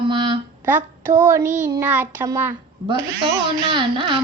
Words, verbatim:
ભક્તોની નાથમાં ભક્તોના નામ